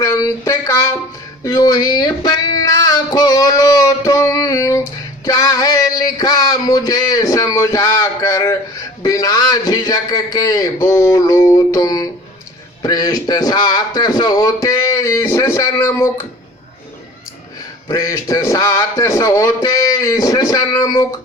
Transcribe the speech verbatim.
अंत का यूं ही पन्ना खोलो तुम, क्या है लिखा मुझे समझा कर, बिना झिझक के बोलो तुम। पृष्ठ सात सौ तेईस सन्मुख, पृष्ठ सात सौ तेईस सन्मुख,